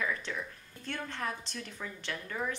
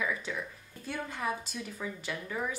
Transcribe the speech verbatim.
character. If you don't have two different genders,